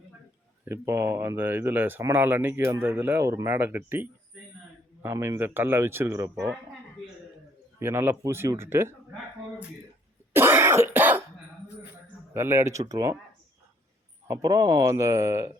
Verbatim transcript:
இப்போது அந்த இதில் சமநாள் அன்னைக்கு அந்த இதில் ஒரு மேடை கட்டி நாம் இந்த கல்லை வச்சுருக்கிறப்போ இதை நல்லா பூசி விட்டுட்டு வெள்ளை அடிச்சு விட்ருவோம். அப்புறம் அந்த